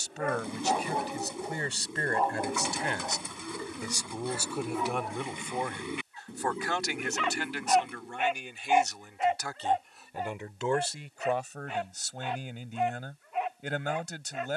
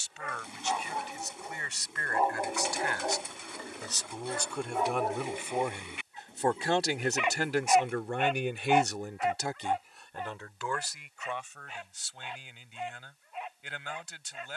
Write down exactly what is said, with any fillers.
spur which kept his clear spirit at its task. His fools could have done little for him, for counting his attendance under Riney and Hazel in Kentucky, and under Dorsey, Crawford, and Swaney in Indiana, it amounted to less